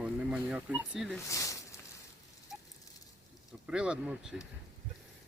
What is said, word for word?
Нема ніякої цілі, то прилад мовчить.